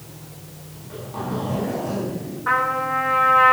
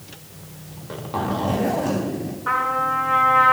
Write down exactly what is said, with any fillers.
(no speech)